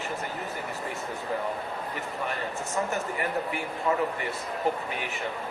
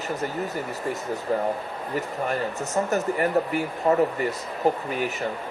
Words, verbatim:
They use in these spaces as well with clients, and sometimes they end up being part of this co-creation